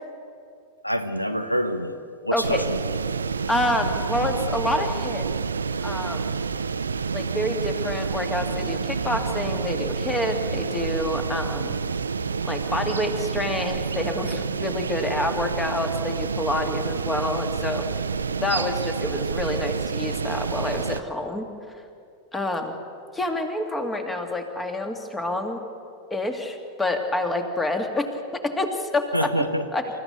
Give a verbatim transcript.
I've never heard of it. What's it? Okay. Um, well, it's a lot of HIIT, um, like very different workouts. They do kickboxing, they do HIIT, they do um, like body weight strength. They have really good ab workouts. They do Pilates as well. And so that was just, it was really nice to use that while I was at home. Um, yeah, my main problem right now is like I am strong-ish, but I like bread. And so I, I